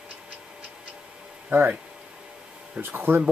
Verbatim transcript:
Alright, there's Clint